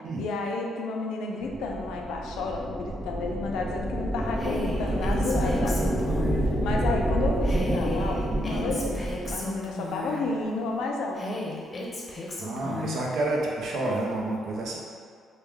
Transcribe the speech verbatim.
E Hum. aí que uma menina gritando lá embaixo, chorando, gritando, eles mandaram dizendo que não estava É, aguentando a zoada da menina. expecting Mas aí quando eu fui no Hey, Natal, quando eu it's fui, as meninas só estavam Pixar. rindo, uma mais alta. Hey, it's Ah, Pixar. pensava que era tipo chorando, alguma coisa assim.